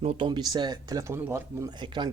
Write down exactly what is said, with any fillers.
Note on bir S telefonu var. Bunun ekran